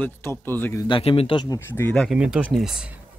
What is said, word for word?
Top toza gidi. Dokumentaj bu, dokumentaj nesi?